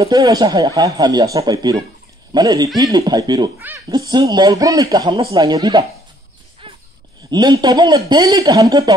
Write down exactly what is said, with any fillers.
Tewa sahaya kah hamia sopai piru. Mana repeat lip hai piru. Gesung molbrum ni kaham nos nanya di ba. Neng tobong na daily kaham ke